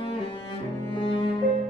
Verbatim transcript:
(no speech)